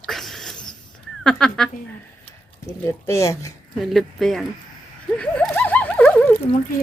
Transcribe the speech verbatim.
เป็นเลือดแป้งเป็นเลือดแป้งบางที